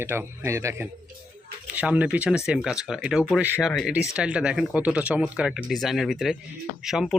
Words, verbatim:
এটাও এই যে দেখেন সামনে পিছনে সেম কাজ করা, এটা উপরে শেয়ার হয়। এটি স্টাইলটা দেখেন কতটা চমৎকার একটা ডিজাইনের ভিতরে সম্পূর্ণ